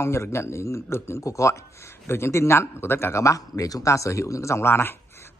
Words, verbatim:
Mong nhận được nhận được những cuộc gọi, được những tin nhắn của tất cả các bác để chúng ta sở hữu những cái dòng loa này.